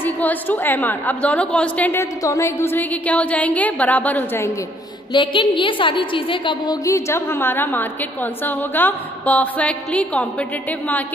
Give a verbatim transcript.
Equals to M R. अब दोनों constant है तो दोनों एक दूसरे के क्या हो जाएंगे, बराबर हो जाएंगे। लेकिन ये सारी चीजें कब होगी, जब हमारा मार्केट कौन सा होगा, परफेक्टली कॉम्पिटिटिव मार्केट